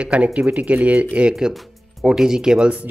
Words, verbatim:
connectivity के लिए एक ओ टी जी केबल्स